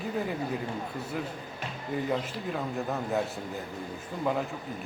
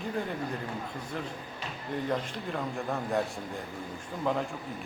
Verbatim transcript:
verebilirim. Hızır yaşlı bir amcadan Dersim'de duymuştum. Bana çok ilginç.